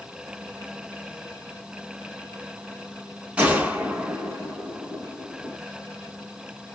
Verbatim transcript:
(no speech)